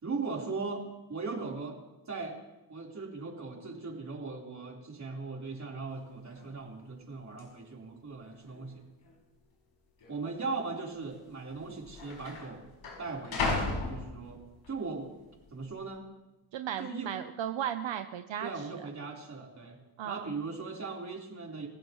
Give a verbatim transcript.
如果说我有狗狗在，我就是比如说狗，这就比如说我我之前和我对象，然后狗在车上，我们就出去玩了，回去我们饿了要吃东西，我们要么就是买的东西吃，把狗带回来，就是说，就我怎么说呢？就买买个外卖回家吃，对，我们就回家吃了，对。啊、然后比如说像 Richmond 的。